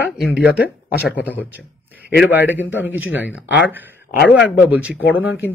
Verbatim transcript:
ইন্ডিয়াতে আসার কথা হচ্ছে, এর বাইরে কিন্তু আমি কিছু জানি না। আর আরো একবার বলছি, করোনার কিন্তু